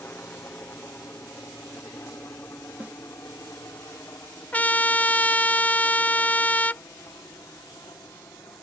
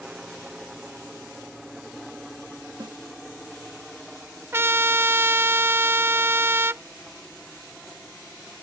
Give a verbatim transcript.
(no speech)